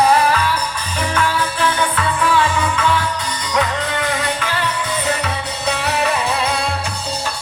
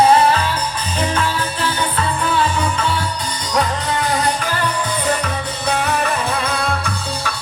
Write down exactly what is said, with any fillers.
(no speech)